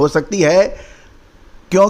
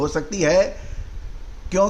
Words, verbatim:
हो सकती है, क्यों